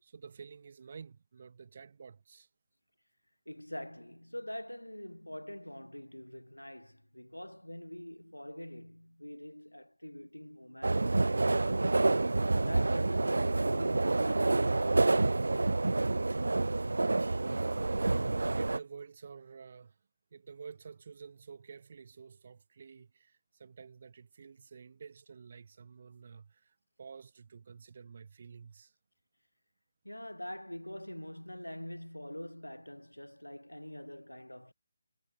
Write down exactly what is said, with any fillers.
So the feeling is mine, not the chatbot's. Exactly. So that is an important boundary to recognize because when we forget it, we risk activating humanity Yet the words are uh, yet the words are chosen so carefully, so softly, sometimes that it feels uh, intentional, like someone uh, paused to consider my feelings. Yeah, that because emotional language follows patterns just like any other kind of